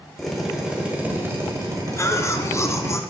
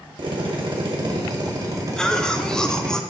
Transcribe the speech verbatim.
(no speech)